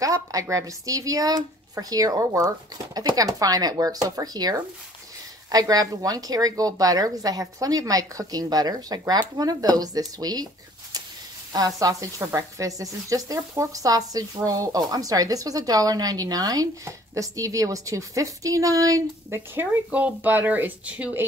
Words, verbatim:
up, I grabbed a stevia for here or work. I think I'm fine at work, so for here. I grabbed one Kerrygold butter because I have plenty of my cooking butter. So I grabbed one of those this week. Uh, sausage for breakfast. This is just their pork sausage roll. Oh, I'm sorry. This was a dollar ninety-nine. The stevia was two fifty-nine. The Kerrygold butter is two